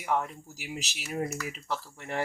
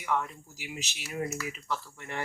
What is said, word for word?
ആരും പുതിയ മെഷീന് വേണ്ടി ഒരു പത്ത് പതിനായിരം